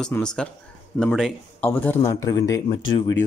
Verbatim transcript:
നമസ്കാരം. നമ്മുടെ അവതാർ നാട്രിവിൻ്റെ മറ്റൊരു വീഡിയോ